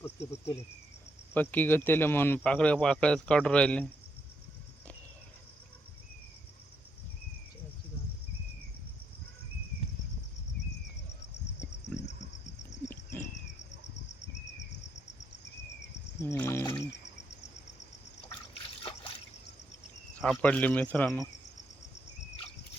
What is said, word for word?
पक्की गुत्तेले पक्की गुत्तेले म्हणून पाकळ्या पाकळ्याच काढून राहिले. सापडले मित्रांनो.